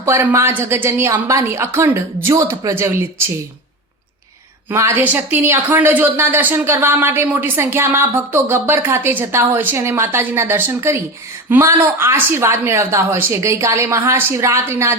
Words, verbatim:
પર મા જગજનની અંબાની અખંડ જ્યોત પ્રજ્વલિત છે. મા આદ્યશક્તિની અખંડ જ્યોતના દર્શન કરવા માટે મોટી સંખ્યામાં ભક્તો ગબ્બર ખાતે જતા હોય છે અને માતાજીના દર્શન કરી માનો આશીર્વાદ મેળવતા હોય છે. ગઈકાલે મહાશિવરાત્રિના